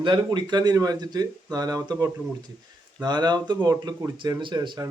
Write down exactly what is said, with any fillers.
എന്തായാലും കുടിക്കാൻ തീരുമാനിച്ചിട്ട് നാലാമത്തെ ബോട്ടിൽ കുടിച്ച് നാലാമത്തെ ബോട്ടിൽ കുടിച്ചതിന് ശേഷമാണ്